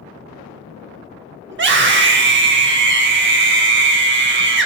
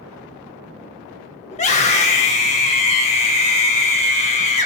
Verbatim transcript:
(no speech)